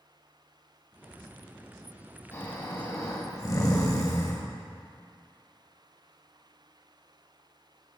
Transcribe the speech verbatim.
(no speech)